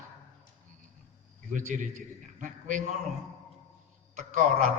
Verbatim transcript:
Iku ciri-cirine. Nek kowe ngono teko ora